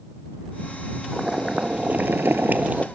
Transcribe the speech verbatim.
(no speech)